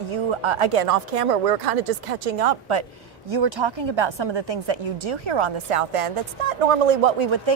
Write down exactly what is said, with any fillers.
You, uh, again, off camera, we were kind of just catching up, but you were talking about some of the things that you do here on the South End. That's not normally what we would think.